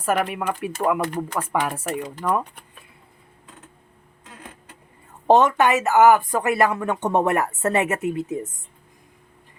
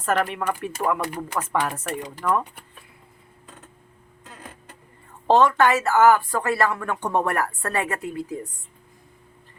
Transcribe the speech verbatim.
Sana may mga pinto ang magbubukas para sa'yo, no? All tied up. So, kailangan mo nang kumawala sa negativities.